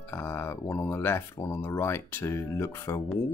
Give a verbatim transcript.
uh, one on the left, one on the right, to look for walls.